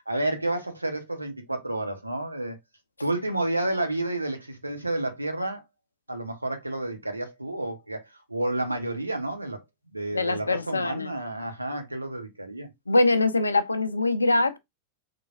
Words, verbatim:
A ver, ¿qué vas a hacer estas veinticuatro horas, no? Eh, tu último día de la vida y de la existencia de la Tierra, a lo mejor a qué lo dedicarías tú, o, que, o la mayoría, ¿no? De la, de, de, de las la personas. Raza humana, ajá, ¿a qué lo dedicaría? Bueno, no se me la pones muy grave,